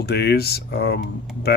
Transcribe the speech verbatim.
days um, back